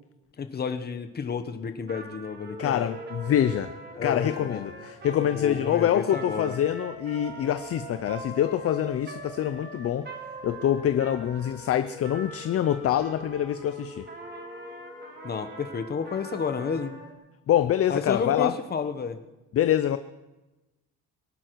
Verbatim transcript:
episódio de piloto de Breaking Bad de novo ali. Cara, cara, veja. Cara, é, recomendo. Recomendo você ver de novo. É o que eu tô agora. fazendo e, e assista, cara. Assista. Eu tô fazendo isso e tá sendo muito bom. Eu tô pegando alguns insights que eu não tinha notado na primeira vez que eu assisti. Não, perfeito. Então eu vou fazer isso agora mesmo. Bom, beleza, Aí cara. Vai lá. Eu te falo, velho. Beleza.